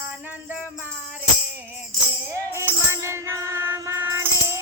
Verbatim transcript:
આનંદ મારે જે મનના